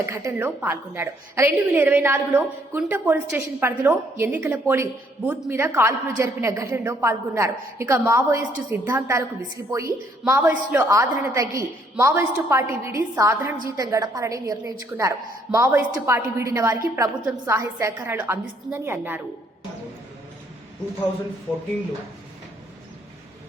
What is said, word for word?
ఘటనలో పాల్గొన్నాడు. రెండు వేల ఇరవై నాలుగులో కుంట పోలీస్ స్టేషన్ పరిధిలో ఎన్నికల పోలింగ్ బూత్ మీద కాల్పులు జరిపిన ఘటనలో పాల్గొన్నారు. ఇక మావోయిస్టు సిద్ధాంతాలకు విసిగిపోయి మావోయిస్టులో ఆదరణ తగ్గి మావోయిస్టు పార్టీ వీడి సాధారణ జీవితం గడపాలని నిర్ణయించుకున్నారు. మావోయిస్టు పార్టీ వీడిన వారికి ప్రభుత్వం సహాయ సహకారాలు అందిస్తుందని అన్నారు. టూ థౌజండ్ ఫోర్టీన్ లో